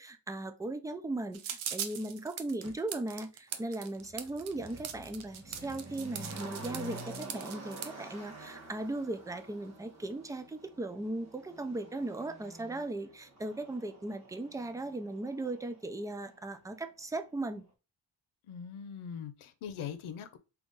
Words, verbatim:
Ờ, của cái nhóm của mình, tại vì mình có kinh nghiệm trước rồi mà, nên là mình sẽ hướng dẫn các bạn và sau khi mà mình giao việc cho các bạn rồi các bạn, ờ, ờ, đưa việc lại thì mình phải kiểm tra cái chất lượng của cái công việc đó nữa. Rồi sau đó thì từ cái công việc mà kiểm tra đó thì mình mới đưa cho chị, ờ, ờ, ở cấp sếp của mình. Ừm, như vậy thì nó cũng